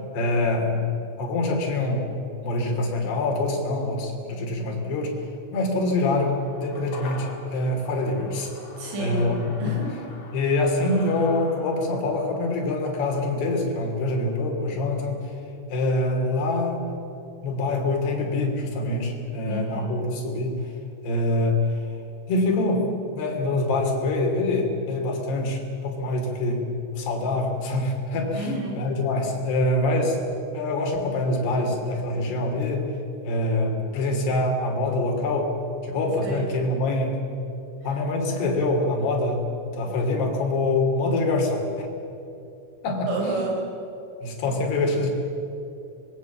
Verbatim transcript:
É, alguns já tinham uma origem de classe média alta, outros não, outros de origem mais humilde, mas todos viraram, independentemente, é, fire leaders. É, e assim eu vou para São Paulo, acabo me brigando na casa de um deles, que é um grande amigo meu, o Jonathan, é, lá no bairro Itaim Bibi, justamente, é, na rua do Subi. É, e fico né, indo nos bares com ele, ele é bastante, um pouco mais do que saudável, sabe? É demais. É, mas eu gosto de acompanhar nos bares daquela região ali, é, presenciar a moda local de roupas, né? Que a minha mãe, a minha mãe descreveu a moda da Faria Lima como moda de garçom. Estão sempre vestidos